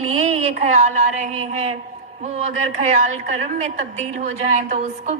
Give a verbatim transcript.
लिए ये ख्याल आ रहे हैं, वो अगर ख्याल कर्म में तब्दील हो जाएं तो उसको